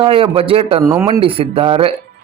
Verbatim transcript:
Budget ಅನ್ನು ಮಂಡಿಸಿದ್ದಾರೆ.